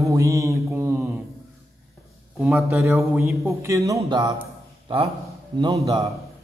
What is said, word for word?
ruim, com, com material ruim, porque não dá, tá? Não dá.